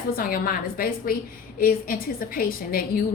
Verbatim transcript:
what's on your mind. It's basically is anticipation that you